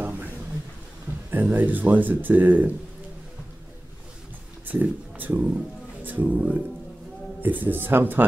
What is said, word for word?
And I just wanted to, to, to, to, if there's some time